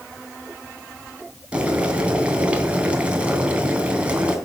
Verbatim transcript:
(no speech)